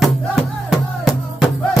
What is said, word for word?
Hey, hey, hey, hey.